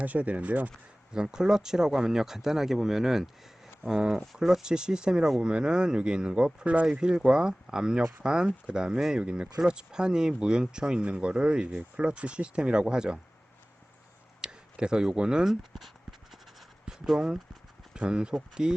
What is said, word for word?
하셔야 되는데요. 우선 클러치라고 하면요, 간단하게 보면은 어, 클러치 시스템이라고 보면은 여기 있는 거 플라이 휠과 압력판, 그 다음에 여기 있는 클러치 판이 뭉쳐 있는 거를 이제 클러치 시스템이라고 하죠. 그래서 요거는 수동 변속기